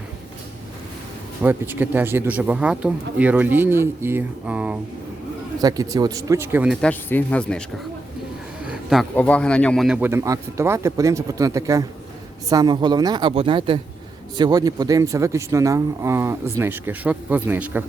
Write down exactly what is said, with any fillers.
Випічки теж є дуже багато. І роліні, і о, всякі ці от штучки, вони теж всі на знижках. Так, уваги на ньому не будемо акцентувати. Подивимося просто на таке саме головне, або, знаєте, сьогодні подивимося виключно на о, знижки. Що по знижках?